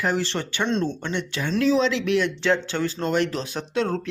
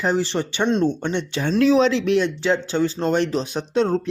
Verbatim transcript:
અઠ્ઠાવીસો છન્નું અને જાન્યુઆરી બે હજાર છવ્વીસનો વાયદો સત્તર રૂપિયા